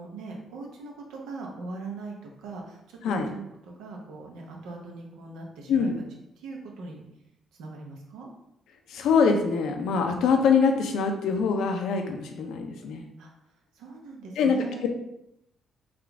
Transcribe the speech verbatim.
ね、お家のことが終わらないとか、ちょっとはい。したことがこうね、後々にこうなってしまいがうん。ちっていうことに繋がりますか？そうですね。まあ、後々になってしまうっていう方が早いかもしれないですね。あ、そうなんですで、なんか、ね。け